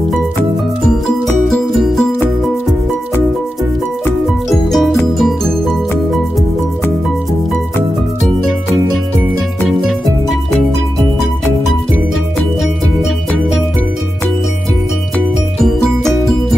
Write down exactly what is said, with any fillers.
(no speech)